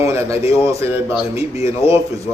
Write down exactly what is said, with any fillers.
That like they all say that about him, he be in the office.